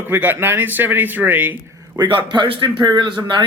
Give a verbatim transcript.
We got nineteen seventy-three. We got post-imperialism, nineteen